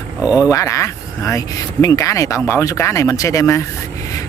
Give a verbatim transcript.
Ôi quá đã. Rồi miếng cá này toàn bộ số cá này mình sẽ đem